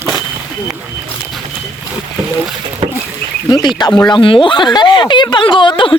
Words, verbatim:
Kita mo lang mo. Yung panggoto.